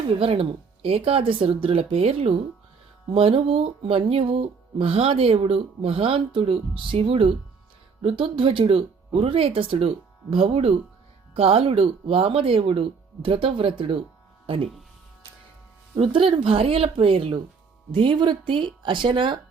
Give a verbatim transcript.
వివరణము. ఏకాదశ రుద్రుల పేర్లు మనువు, మన్యువు, మహాదేవుడు, మహాంతుడు, శివుడు, ఋతుధ్వజుడు, ఉరురేతసుడు, భవుడు, కాలుడు, వామదేవుడు, ధృతవ్రతుడు అని. రుద్రుని భార్యల పేర్లు ధీవృత్తి, అశన,